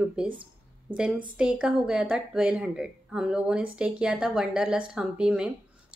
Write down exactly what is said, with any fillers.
Rupees. Then stay का हो गया था ट्वेल्व हंड्रेड। हम लोगों ने स्टे किया था वंडरलस्ट हम्पी में।